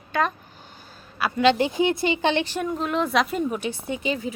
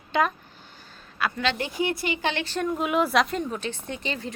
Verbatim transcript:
একটা আপনারা দেখিয়েছি এই কালেকশনগুলো জাফিন বুটিক্স থেকে।